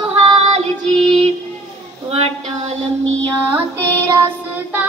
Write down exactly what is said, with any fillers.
हाल जी वाटा लम्मियां तेरा सता